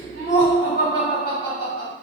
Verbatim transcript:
(no speech)